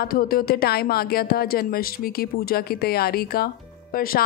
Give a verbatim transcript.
रात होते होते टाइम आ गया था जन्माष्टमी की पूजा की तैयारी का। प्रसाद